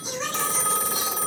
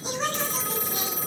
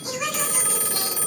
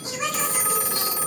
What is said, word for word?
(no speech)